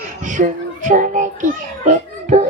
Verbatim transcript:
শুনছো নাকি একটু